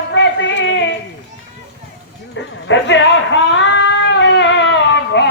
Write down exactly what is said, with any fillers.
प्रति